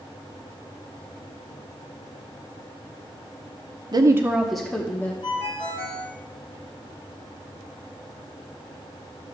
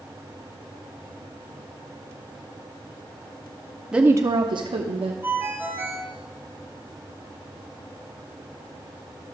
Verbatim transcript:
Then he tore off his coat in bed.